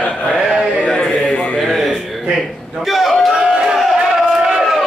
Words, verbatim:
Hey! Okay, go!